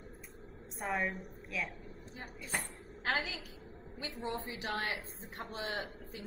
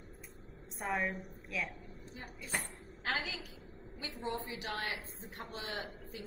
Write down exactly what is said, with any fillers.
So, yeah. Yeah. It's, and I think with raw food diets, there's a couple of things